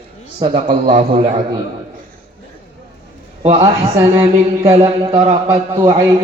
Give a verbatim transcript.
Sadaqallahul azim. Wa ahsana minka lam tara qattu 'aini